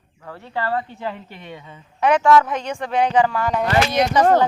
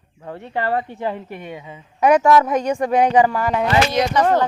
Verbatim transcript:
भौजी कावा की चाहिए के है? अरे तार भैया से बेने गरमान है। ये तो